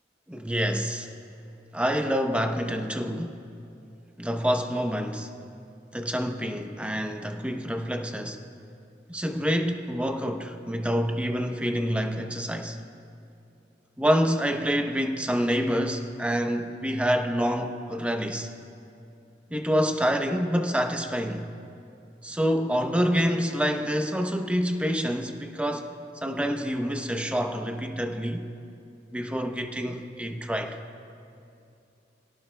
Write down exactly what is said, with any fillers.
Yes, I love badminton too. The fast movements, the jumping, and the quick reflexes. It's a great workout without even feeling like exercise. Once I played with some neighbors and we had long rallies. It was tiring but satisfying. So, outdoor games like this also teach patience because sometimes you miss a shot repeatedly before getting it right.